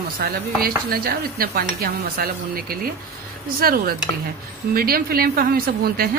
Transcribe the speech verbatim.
मसाला भी वेस्ट न जाए और इतने पानी की हमें मसाला भूनने के लिए जरूरत भी है। मीडियम फ्लेम पर हम इसे भूनते हैं।